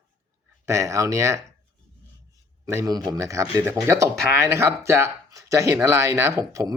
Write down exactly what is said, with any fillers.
แต่เอาเนี้ยในมุมผมนะครับเดี๋ยวผมจะตบท้ายนะครับจะจะเห็นอะไรนะผมผม